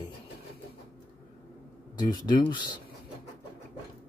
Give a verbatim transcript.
Deuce, deuce.